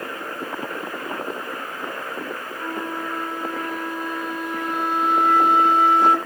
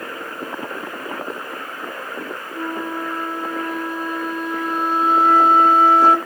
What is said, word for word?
(no speech)